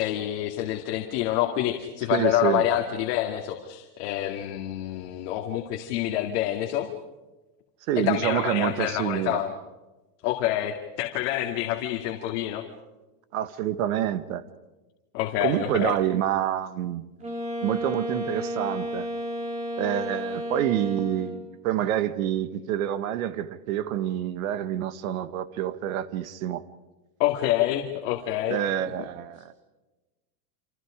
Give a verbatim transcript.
sei, sei del Trentino, no? Quindi si Sì, parlerà una sì. variante di Veneto, ehm, o comunque simile al Veneto, e Sì, da me diciamo una che è variante molto del simile. napoletano. Ok, cioè quei veneti vi capite un pochino? Assolutamente. Ok, ok. Comunque dai, ma mh, molto molto interessante. Eh, poi, poi magari ti, ti chiederò meglio anche perché io con i verbi non sono proprio ferratissimo. Ok, ok. Eh,